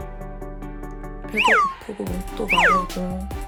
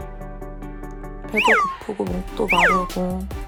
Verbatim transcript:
배도 고프고 목도 마르고